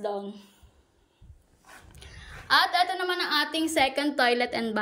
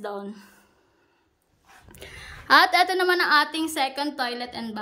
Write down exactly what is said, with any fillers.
Down. At ito naman ang ating second toilet and bath.